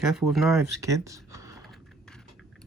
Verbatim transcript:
Careful with knives, kids.